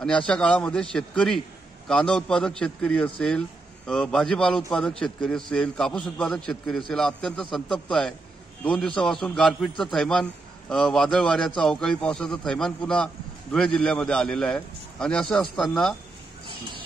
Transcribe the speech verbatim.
आणि अशा काळामध्ये शेतकरी, कांदा उत्पादक शेतकरी असेल, भाजीपाला उत्पादक शेतकरी असेल, कापूस उत्पादक शेतकरी असेल, अत्यंत संतप्त आहे. दोन दिवसापासून गारपीटचं थैमान, वादळ वाऱ्याचं, अवकाळी पावसाचं थैमान पुन्हा धुळे जिल्ह्यामध्ये आलेलं आहे. आणि असं असताना